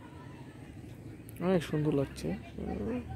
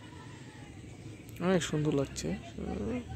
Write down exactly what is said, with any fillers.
অনেক সুন্দর লাগছে।